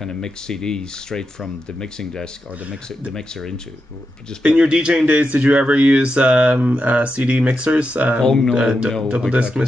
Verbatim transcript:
kind of mix C Ds straight from the mixing desk or the mixer the mixer into. Just in your DJing days, did you ever use um, uh, C D mixers? Um, oh no, uh, d- no. Double disc I, I